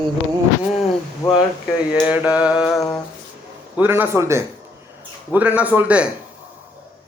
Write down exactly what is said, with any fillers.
வாழ்க்கையடா. குதிரை என்ன சொல்லுது? குதிரை என்ன சொல்லுது?